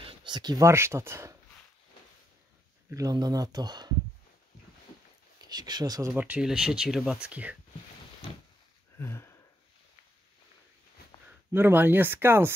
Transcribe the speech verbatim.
To jest taki warsztat. Wygląda na to. Jakieś krzesło. Zobaczcie, ile sieci rybackich. Normalnie skans.